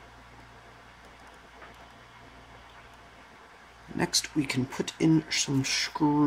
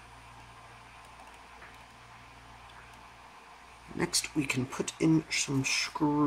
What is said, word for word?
Next we can put in some screws.